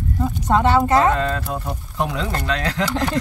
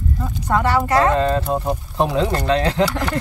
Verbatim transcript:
Sợ đau không cá? Thôi, thôi, thôn nữ miền đây.